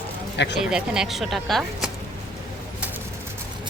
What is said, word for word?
এই দেখেন একশো টাকা।